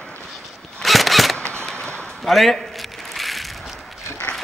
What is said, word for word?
Vale.